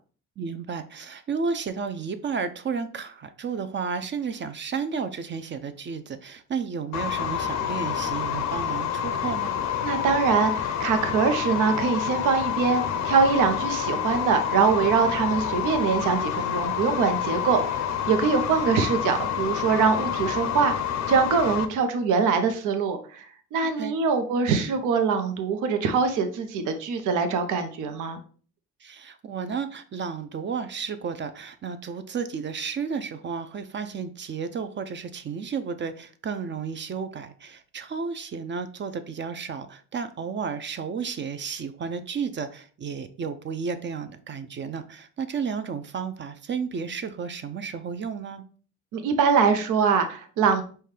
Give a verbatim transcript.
明白。如果写到一半儿突然卡住的话，甚至想删掉之前写的句子，那有没有什么小练习能帮忙突破呢？那当然，卡壳时呢，可以先放一边，挑一两句喜欢的，然后围绕它们随便联想几分钟，不用管结构。也可以换个视角，比如说让物体说话，这样更容易跳出原来的思路。那你 OK，有过试过朗读或者抄写自己的句子来找感觉吗？我呢，朗读啊试过的，那读自己的诗的时候啊，会发现节奏或者是情绪不对，更容易修改。抄写呢做的比较少，但偶尔手写喜欢的句子也有不一样的感觉呢。那这两种方法分别适合什么时候用呢？嗯一般来说啊，朗